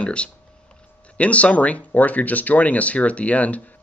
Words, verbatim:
In summary, or if you're just joining us here at the end,